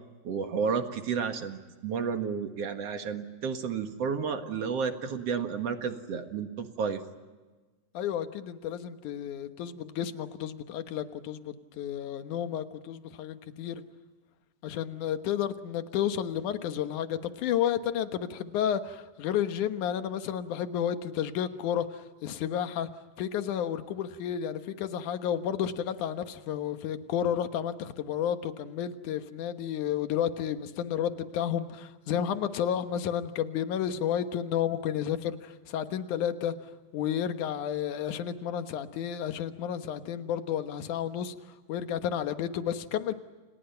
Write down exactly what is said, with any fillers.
وحوارات كتير عشان تتمرن، ويعني عشان توصل للفورمة اللي هو تاخد بيها مركز من توب فايف. ايوه اكيد، انت لازم ت- تظبط جسمك وتظبط اكلك وتظبط آه، نومك وتظبط حاجات كتير عشان تقدر انك توصل لمركز ولا حاجة. طب في هواية تانية انت بتحبها غير الجيم؟ يعني انا مثلا بحب هواية تشجيع الكورة، السباحة، في كذا، وركوب الخيل، يعني في كذا حاجة. وبرضه اشتغلت على نفسي في في الكورة، رحت عملت اختبارات وكملت في نادي، ودلوقتي مستني الرد بتاعهم. زي محمد صلاح مثلا كان بيمارس هوايته ان هو ممكن يسافر ساعتين ثلاثة ويرجع آه، عشان يتمرن ساعتين، عشان يتمرن ساعتين برضه ولا ساعة ونص، ويرجع تاني على بيته. بس كمل